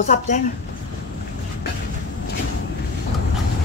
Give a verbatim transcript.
โทรศัพท์แจ้ง